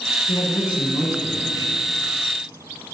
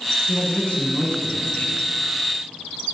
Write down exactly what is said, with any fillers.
She had made some noise today.